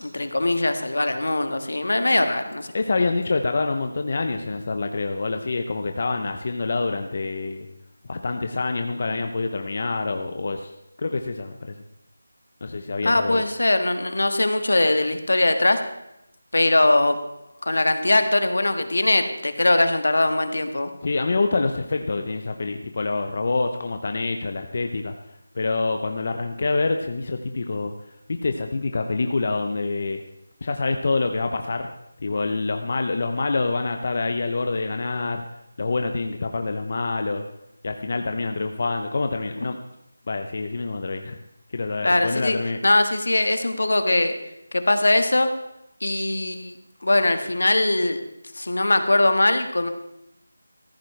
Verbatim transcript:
entre comillas, salvar el mundo, sí, medio raro, no sé. Esa habían dicho que tardaron un montón de años en hacerla, creo, igual así, es como que estaban haciéndola durante bastantes años, nunca la habían podido terminar, o, o es, creo que es esa, me parece. No sé si había... Ah, puede ser, no, no sé mucho de, de la historia detrás, pero con la cantidad de actores buenos que tiene, te creo que hayan tardado un buen tiempo. Sí, a mí me gustan los efectos que tiene esa peli, tipo los robots, cómo están hechos, la estética, pero cuando la arranqué a ver se me hizo típico... ¿Viste esa típica película donde ya sabes todo lo que va a pasar? Tipo, los, mal, los malos van a estar ahí al borde de ganar, los buenos tienen que escapar de los malos, y al final terminan triunfando. ¿Cómo termina? No, vale, sí, decime cómo termina. Quiero saber, claro, sí, la sí. No, sí, sí, es un poco que, que pasa eso, y bueno, al final, si no me acuerdo mal, con,